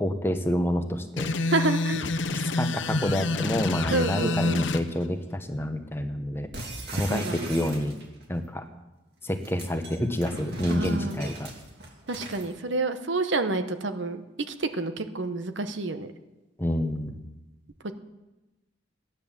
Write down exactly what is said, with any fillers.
肯定するものとしてきつかった過去であっても、まあ、あれがあるからに成長できたしなみたいなので考えていくようになんか設計されてる気がする、人間自体が。確かにそれはそうじゃないと多分生きていくの結構難しいよね。うん。ぽ